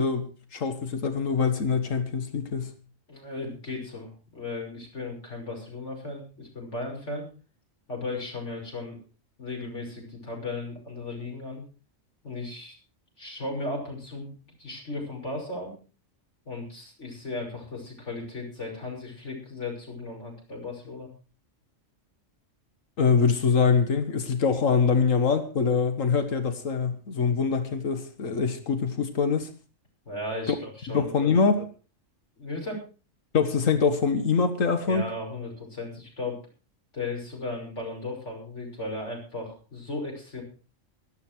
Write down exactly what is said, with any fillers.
Also schaust du es jetzt einfach nur, weil es in der Champions League ist? Äh, geht so. Weil ich bin kein Barcelona-Fan, ich bin Bayern-Fan, aber ich schaue mir halt schon regelmäßig die Tabellen anderer Ligen an. Und ich schaue mir ab und zu die Spiele von Barca an. Und ich sehe einfach, dass die Qualität seit Hansi Flick sehr zugenommen hat bei Barcelona. Äh, würdest du sagen, Ding, es liegt auch an Lamine Yamal, weil er, man hört ja, dass er so ein Wunderkind ist, er echt gut im Fußball ist. Naja, ich glaube Ich glaube von schon. ihm ab. Wie bitte? Glaubst du, es hängt auch von ihm ab, der Erfolg? Ja, hundert Prozent. Ich glaube, der ist sogar ein Ballon d'Or-Favorit, weil er einfach so extrem